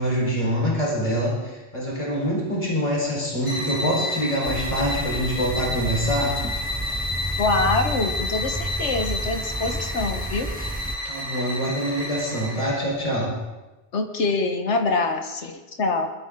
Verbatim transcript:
ajudinha lá na casa dela, mas eu quero muito continuar esse assunto. Eu posso te ligar mais tarde para a gente voltar a conversar? Claro, com toda certeza, estou à disposição, viu? Tá bom, aguarda a minha ligação, tá? Tchau, tchau. Ok, um abraço. Tchau.